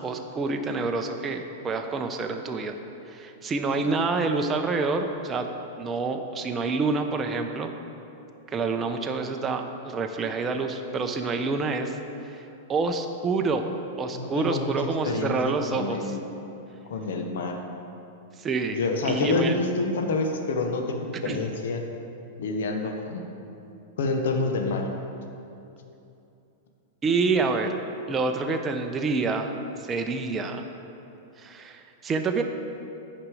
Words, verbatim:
oscuro y tenebroso que puedas conocer en tu vida. Si no hay nada de luz alrededor, o sea, no, si no hay luna, por ejemplo, que la luna muchas veces da, refleja y da luz, pero si no hay luna es oscuro, oscuro, oscuro como si cerraran los ojos. Con el mar. Sí. Yo, o sea, y yo lo he visto un par de veces, pero no tengo experiencia lidiando con entornos del mar. Y a ver, lo otro que tendría sería, siento que